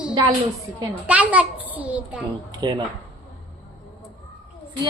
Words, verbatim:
ডাল লস্যি কেন ডাল লস্সি এটা কেন